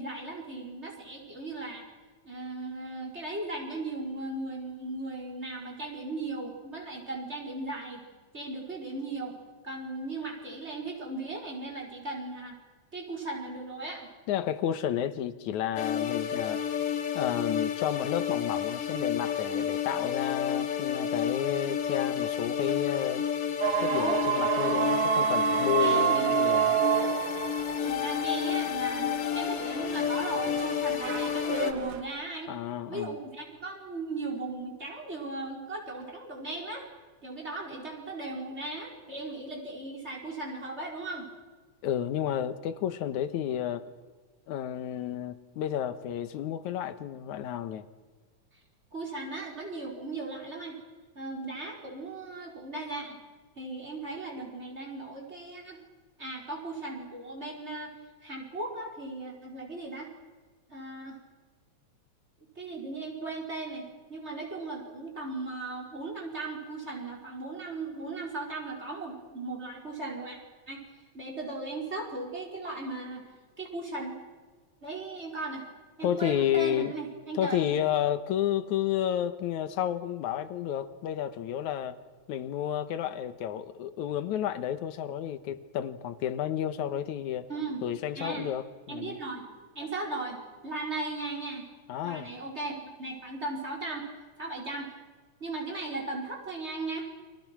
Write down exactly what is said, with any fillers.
Lại lắm thì nó sẽ kiểu như là uh, cái đấy dành cho nhiều người người nào mà trang điểm nhiều với lại cần trang điểm dài, che được khuyết điểm nhiều. Còn như mặt chị lên hết trộm vía này nên là chỉ cần uh, cái cushion là được rồi á. Tức là cái cushion đấy thì chỉ là mình uh, uh, cho một lớp mỏng mỏng trên bề mặt để để tạo ra cái che một số cái khuyết điểm trên mặt thôi, không cần phải bôi nhiều. Ví dụ da có nhiều vùng trắng, nhiều có chỗ trắng chỗ đen á, dùng cái đó để cho nó đều ra thì em nghĩ là chị xài cushion là hợp đấy đúng không? Ừ, nhưng mà cái cushion đấy thì uh, uh, bây giờ phải giữ mua cái loại loại nào nhỉ? Cushion á có nhiều cũng nhiều loại lắm anh, uh, giá cũng cũng đa dạng. Thì em thấy là đợt này đang nổi cái à có cushion của bên uh, Hàn Quốc á, thì là cái gì đó uh, cái gì tự nhiên em quên tên này, nhưng mà nói chung là cũng tầm bốn năm trăm cushion, là khoảng bốn năm bốn năm sáu trăm là có một một loại cushion các bạn. Anh để từ từ em search thử cái cái loại mà cái cushion đấy em coi này. Em thôi thì này. thôi thì uh, cứ cứ uh, sau cũng bảo em cũng được. Bây giờ chủ yếu là mình mua cái loại kiểu ướm ướm cái loại đấy thôi, sau đó thì cái tầm khoảng tiền bao nhiêu sau đấy thì ừ. gửi cho anh sau à, cũng được. Em biết rồi, em search rồi là này nha nha. À. Loại này ok, này khoảng tầm sáu trăm, sáu bảy trăm. Nhưng mà cái này là tầm thấp thôi nha anh nha.